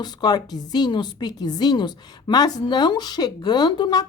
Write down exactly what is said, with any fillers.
uns cortezinhos, uns piquezinhos, mas não chegando na